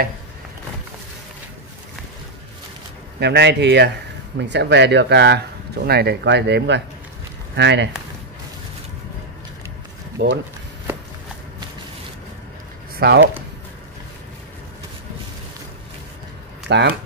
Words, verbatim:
Ngày hôm nay thì mình sẽ về được chỗ này để coi đếm coi. Hai này, bốn, sáu, tám,